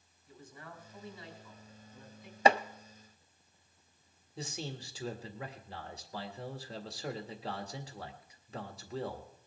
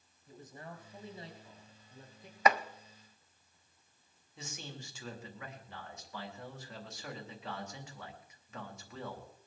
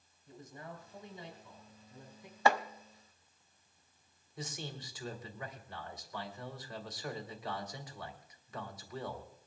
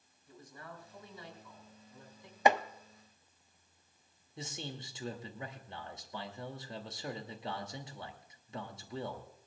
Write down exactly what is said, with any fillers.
It was now fully nightfall, when a thick... This seems to have been recognized by those who have asserted that God's intellect, God's will,